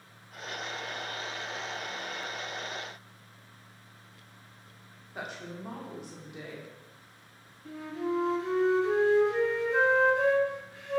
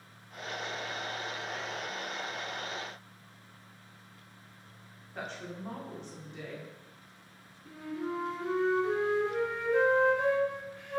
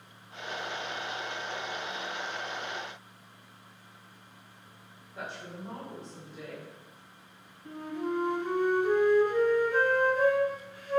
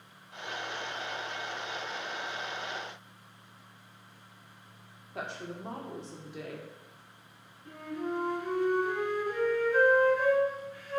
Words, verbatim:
That's for the marbles of the day.